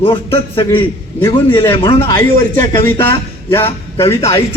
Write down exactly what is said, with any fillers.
गोष्टच सगळी निघून गेली आहे. म्हणून आईवरच्या कविता, या कविता आईच्या